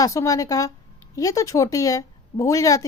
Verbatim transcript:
सासू माँ ने कहा, ये तो छोटी है, भूल जाती